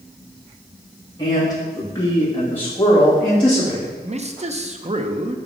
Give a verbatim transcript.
And the bee and the squirrel anticipated. Mister Scrooge